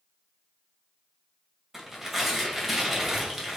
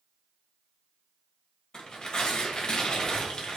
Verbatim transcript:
(no speech)